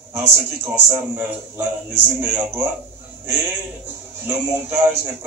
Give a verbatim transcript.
en ce qui concerne la l'usine de Yagua, et le montage est